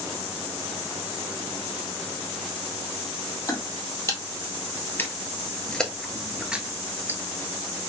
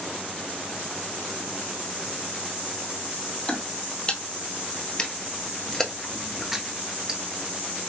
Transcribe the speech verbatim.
(no speech)